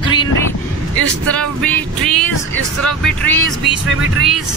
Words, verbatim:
Greenery, इस तरफ भी ट्रीज, इस तरफ भी ट्रीज, बीच में भी ट्रीज।